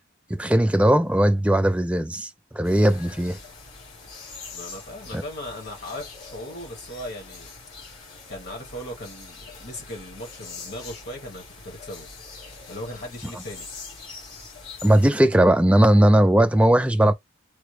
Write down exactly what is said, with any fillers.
يتخني كده اهو ودي واحده في الازاز. طب ايه يا ابني في ايه؟ ما انا فاهم انا فاهم انا أنا عارف شعوره، بس هو يعني كان عارف هو لو كان مسك الماتش بدماغه شويه كان كنت هتكسبه، اللي هو كان حد يشيل التاني. ما دي الفكره بقى، ان انا ان انا وقت ما هو وحش بلعب